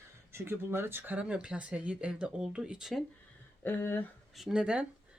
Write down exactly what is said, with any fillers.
Çünkü bunları çıkaramıyorum piyasaya, Yiğit evde olduğu için. Ee, neden?